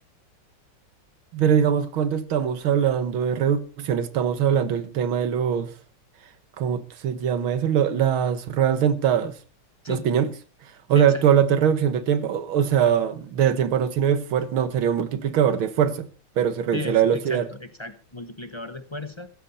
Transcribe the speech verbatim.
Pero digamos, cuando estamos hablando de reducción, estamos hablando del tema de los, ¿cómo se llama eso? Lo- las ruedas dentadas, los Sí, piñones. O sí, sea, tú exacto. hablas de reducción de tiempo, o o sea, de tiempo no, sino de fuerza, no, sería un multiplicador de fuerza, pero se reduce la Es, exacto, velocidad. exacto. Multiplicador de fuerza.